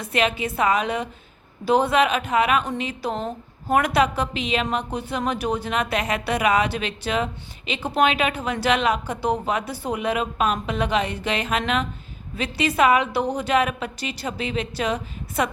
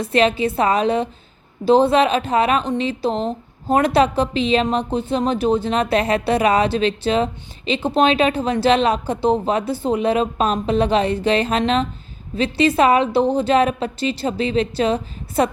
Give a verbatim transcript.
ਦੱਸਿਆ ਕਿ ਸਾਲ ਦੋ ਹਜ਼ਾਰ ਅਠਾਰਾਂ ਉੱਨੀ ਤੋਂ ਹੁਣ ਤੱਕ ਪੀ ਐਮ ਕੁਸੁਮ ਯੋਜਨਾ ਤਹਿਤ ਰਾਜ ਵਿੱਚ ਇੱਕ ਪੁਆਇੰਟ ਅਠਵੰਜਾ ਲੱਖ ਤੋਂ ਵੱਧ ਸੋਲਰ ਪੰਪ ਲਗਾਏ ਗਏ ਹਨ। ਵਿੱਤੀ ਸਾਲ ਦੋ ਹਜ਼ਾਰ ਪੱਚੀ ਛੱਬੀ ਵਿੱਚ